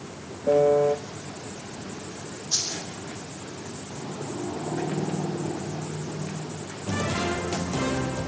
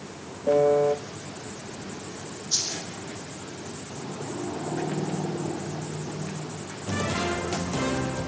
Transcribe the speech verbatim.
(no speech)